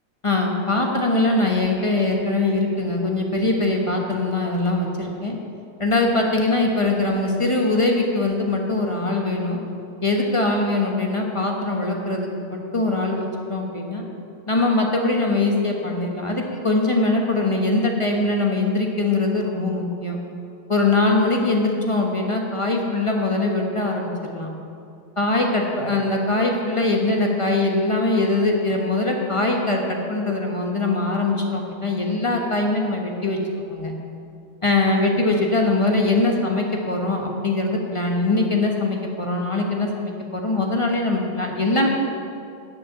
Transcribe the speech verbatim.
ஆ பாத்திரங்கள்லாம் நான் என்கிட்ட ஏற்கனவே இருக்குங்க. கொஞ்சம் பெரிய பெரிய பாத்திரம் தான் அதெல்லாம் வச்சிருக்கேன். ரெண்டாவது பார்த்தீங்கன்னா, இப்ப இருக்கிறவங்க சிறு உதவிக்கு வந்து மட்டும் ஒரு ஆள் வேணும். எதுக்கு ஆள் வேணும் அப்டின்னா, பாத்திரம் வெளக்குறதுக்கு மட்டும் ஒரு ஆள் வச்சுட்டோம் அப்டின்னா, நம்ம மத்தபடி நம்ம ஈஸியா பண்ணிடலாம். அதுக்கு கொஞ்சம் மெனக்கெடணும். எந்த டைம்ல நம்ம எந்திரிக்கங்கிறது ரொம்ப முக்கியம். ஒரு நாலு மணிக்கு எந்திரிச்சோம் அப்டின்னா, காய் ஃபுல்லா முதல்ல வெட்ட ஆரம்பிச்சிரலாம். காய் கட் ப அந்த காய் ஃபுல்லா என்னென்ன காய் எல்லாமே எது எது முதல்ல காய் க கட் பண்றது நம்ம வந்து நம்ம ஆரம்பிச்சுட்டோம் அப்டின்னா, எல்லா காயுமே நம்ம வெட்டி வச்சுக்கணுங்க. அ வெட்டி வச்சுட்டு அந்த முதல்ல என்ன சமைக்க போறோம் அப்டிங்கிறது பிளான். இன்னைக்கு என்ன சமைக்க போறோம்? நாளைக்கு என்ன சமைக்க போறோம்? மொத நாளே நம்ம பிளான் எல்லாமே